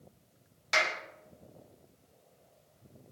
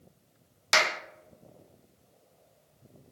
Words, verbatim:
(no speech)